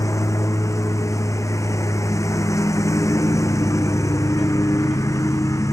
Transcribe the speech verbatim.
(no speech)